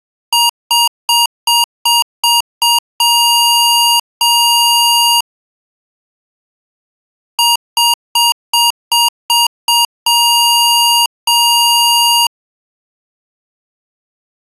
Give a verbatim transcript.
(no speech)